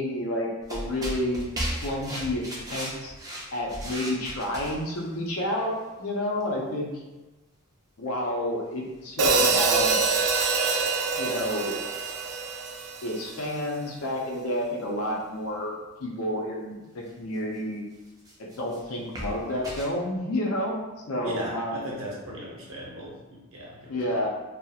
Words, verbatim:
like a really clumsy attempt at maybe trying to reach out, you know, and I think while it still has, you know, its fans back in the day, I think a lot more people in the community that don't think love that film, you know? So, Yeah, I um, think that's pretty understandable. Yeah. yeah.